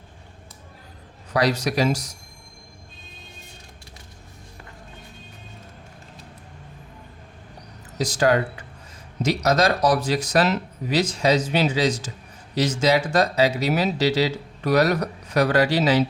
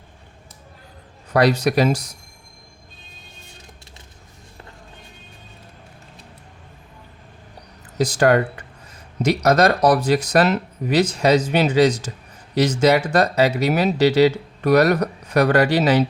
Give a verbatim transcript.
five seconds, start. The other objection which has been raised is that the agreement dated twelfth February